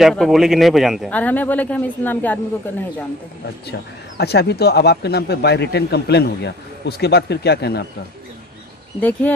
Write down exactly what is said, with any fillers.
आपको बोले कि नहीं पहचानते हैं और हमें बोले कि हम इस नाम के आदमी को नहीं जानते हैं। अच्छा अच्छा अभी तो अब आपके नाम पे बाय रिटन कंप्लेन हो गया, उसके बाद फिर क्या कहना आपका? देखिए